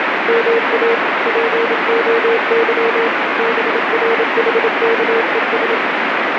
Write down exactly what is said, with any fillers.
(no speech)